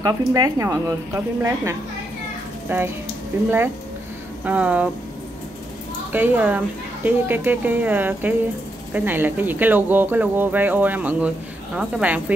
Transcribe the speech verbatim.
Có phím led nha mọi người, có phím led nè. Đây, phím led. Uh, cái, uh, cái cái cái cái cái cái cái này là cái gì? Cái logo, cái logo Vaio nha mọi người. Đó, cái bàn phím